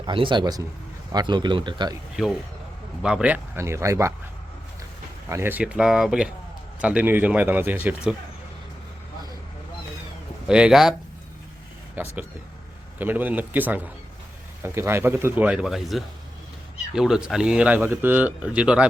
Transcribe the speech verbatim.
आणि साहेबासनी आठ नऊ किलोमीटर का ह्यो बाबऱ्या आणि रायबा. आणि ह्या शेटला बघा चालते नियोजन मैदानाचं ह्या शेटचं. ए गाप असं करते कमेंटमध्ये नक्की सांगा, कारण की रायबागतच डोळा आहेत बघा हिचं एवढंच. आणि रायबागत जे डो रायबा